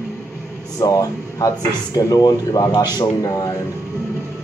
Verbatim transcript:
So, hat sich's gelohnt, Überraschung, nein.